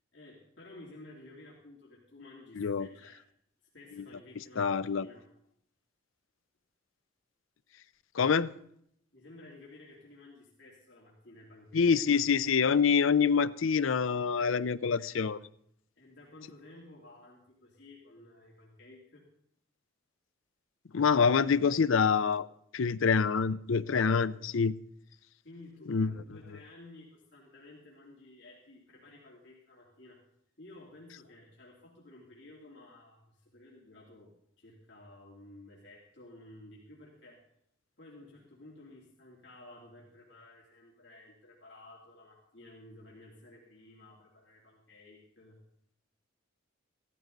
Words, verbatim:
Eh, però mi sembra di capire appunto che tu mangi Io spesso, spesso di fai venti acquistarla. patatine, no? Come? Mi sembra di capire che tu li mangi spesso la mattina i Sì, panini. sì, sì, sì, ogni, ogni mattina è la mia colazione. E, e da Sì. quanto tempo va avanti così con eh, i pancake? Ma va avanti così da più di tre anni, due, tre anni, sì. Quindi tu da due o tre Mm, anni costantemente mangi e ti prepari i pancake la mattina. Io penso che, cioè, l'ho fatto per un periodo, ma questo periodo è durato circa un mesetto, non di più, perché poi ad un certo punto mi stancava dover preparare sempre il preparato la mattina, quindi dovermi alzare prima, preparare i pancake.